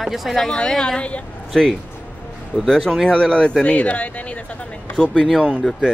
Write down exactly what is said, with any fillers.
Yo soy la hija de ella. de ella. Sí. Ustedes son hijas de la detenida. Sí, de la detenida, exactamente. Su opinión de usted.